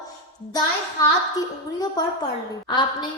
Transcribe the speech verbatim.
दाएं हाथ की उंगलियों पर पढ़ लो। आपने